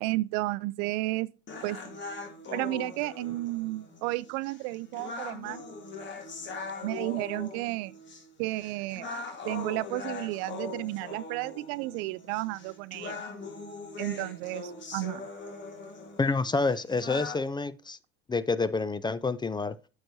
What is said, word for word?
Entonces, pues, pero mira que en, hoy con la entrevista de Caremar me dijeron que, que tengo la posibilidad de terminar las prácticas y seguir trabajando con ella. Entonces, ajá. Pero, ¿sabes? Eso de Cemex, de que te permitan continuar,